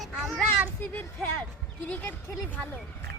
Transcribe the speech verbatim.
আমরা আরসিবির fan, cricket খেলি ভালো।